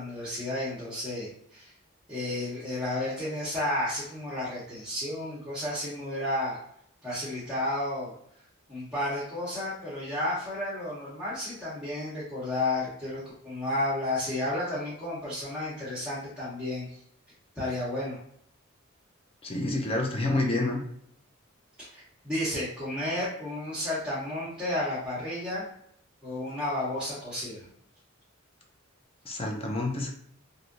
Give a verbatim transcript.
la universidad y entonces el, el haber tenido esa, así como la retención y cosas así me hubiera facilitado un par de cosas, pero ya fuera de lo normal, sí, también recordar qué es lo que uno habla, si habla también con personas interesantes también, estaría bueno. Sí, sí, claro, estaría muy bien, ¿no? Dice, comer un saltamonte a la parrilla o una babosa cocida. Saltamontes